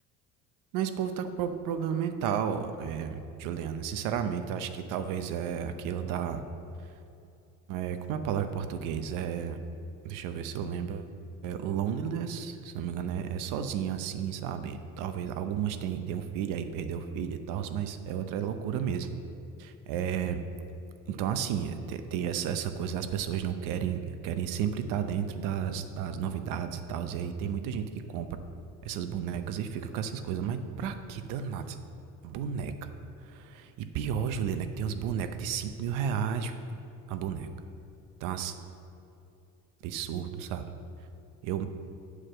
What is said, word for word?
Não, esse povo tá com pro problema mental, eh, Juliana. Sinceramente, acho que talvez é aquilo da. É, como é a palavra em português? É, deixa eu ver se eu lembro. É loneliness, se não me engano, é, é sozinho assim, sabe? Talvez algumas têm, têm um filho, aí perdeu o filho e tal, mas é outra loucura mesmo. É, então, assim, é, tem, tem essa, essa coisa, as pessoas não querem, querem sempre estar dentro das, das novidades e tal, e aí tem muita gente que compra essas bonecas e fica com essas coisas, mas pra que danado? Boneca. E pior, Juliana, é que tem uns bonecos de cinco mil reais a boneca. Então, assim, absurdo, sabe? Eu